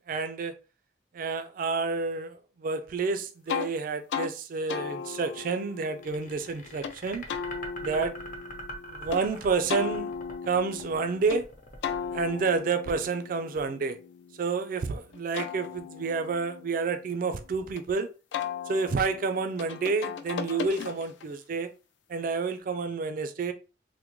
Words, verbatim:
and uh, our workplace, they had this uh, instruction, they had given this instruction that one person comes one day and the other person comes one day. So if like if we have a we are a team of two people, so if I come on Monday, then you will come on Tuesday, and I will come on Wednesday.